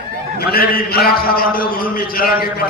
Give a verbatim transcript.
મને बी मराठा बांधव म्हणून मी जरांगे